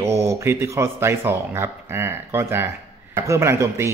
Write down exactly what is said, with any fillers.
โอ Critical Strike สองครับอ่าก็จะเพิ่มพลังโจมตี